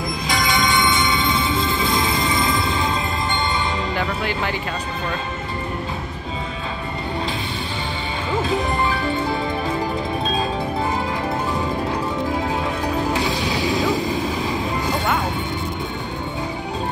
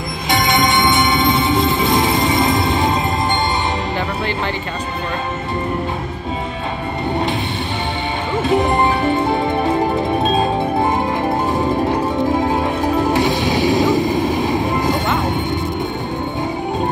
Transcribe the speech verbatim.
Never played Mighty Cash before. Ooh.